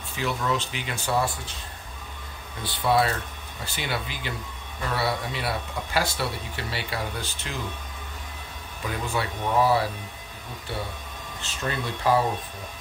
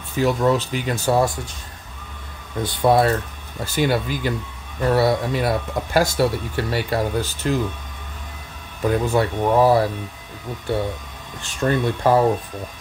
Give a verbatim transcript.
Field roast vegan sausage is fire. I've seen a vegan, or a, I mean a, a pesto that you can make out of this too, but it was like raw and looked uh, extremely powerful.